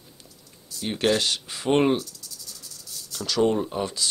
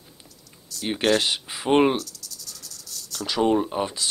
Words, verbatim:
you get full control of the